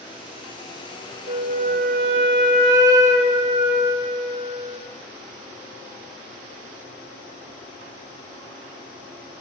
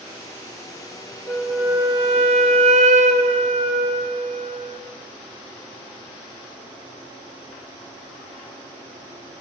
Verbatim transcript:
(no speech)